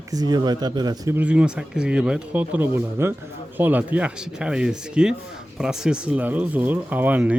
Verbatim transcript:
sakkiz gigabayt operatsiya, bir yuz yigirma sakkiz gigabayt xotira bo'ladi. Holati yaxshi, Koreyskiy, protsessorlari zo'r, avalniy.